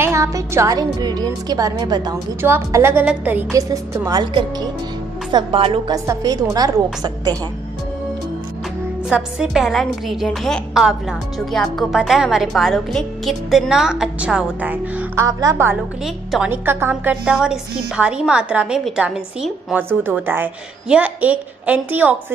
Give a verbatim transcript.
मैं यहाँ पे चार इंग्रेडिएंट्स के बारे में बताऊंगी जो आप अलग अलग तरीके से इस्तेमाल करके सब बालों का सफ़ेद होना रोक सकते हैं। सबसे पहला इंग्रेडिएंट है आंवला, जो कि आपको पता है हमारे बालों के लिए कितना अच्छा होता है। आंवला बालों के लिए एक टॉनिक का काम करता है और इसकी भारी मात्रा में विटामिन सी मौजूद होता है। यह एक एंटीऑक्सीडेंट